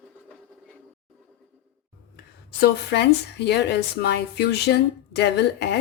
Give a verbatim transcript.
So friends, here is my fusion devil egg.